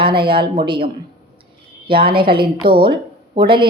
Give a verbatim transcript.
யானையால் முடியும். யானைகளின் தோல் உடலின்